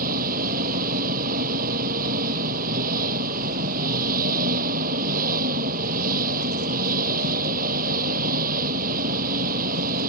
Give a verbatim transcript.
(no speech)